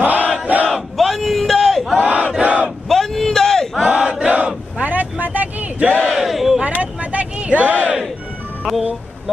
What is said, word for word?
वंदे वंदे भारत माता की जय, भारत माता की जय।